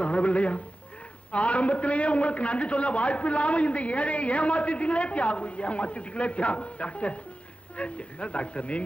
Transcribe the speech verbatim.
அளவில்லையா? ஆரம்பத்திலேயே உங்களுக்கு நன்றி சொல்ல வாய்ப்பு இல்லாம இந்த ஏழையை ஏமாத்திட்டீங்களே தியாகு, ஏமாத்திட்டீங்களே தியாகு. டாக்டர் என்ன டாக்டர் நீங்க